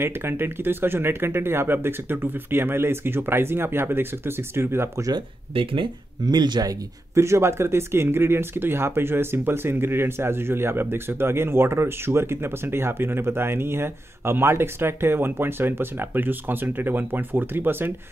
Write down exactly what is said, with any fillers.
Net content की, तो इसका जो नेट कंटेंट है यहाँ पे आप देख सकते हो टू फिफ्टी एम एल है। इसकी जो प्राइसिंग आप यहाँ पे देख सकते हो सिक्सटी रुपीज आपको जो है देखने मिल जाएगी। फिर जो बात करते हैं इसके इंग्रेडिएंट्स की, तो यहाँ पे जो है सिंपल से इंग्रेडिएंट्स है एज यूजुअल यहाँ पे आप देख सकते हो। अगेन वाटर शुगर कितने परसेंट है यहाँ पे इन्होंने बताया नहीं है। माल्ट एक्सट्रैक्ट है one point seven percent, Apple juice concentrate है one point four three percent,